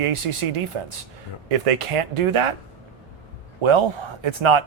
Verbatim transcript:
A C C defense. If they can't do that, well, it's not